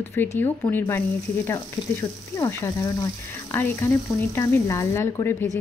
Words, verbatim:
দুধ ফেটিয়েও পনির বানিয়েছি, যেটা খেতে সত্যি অসাধারণ হয়। আর এখানে পনিরটা আমি লাল লাল করে ভেজে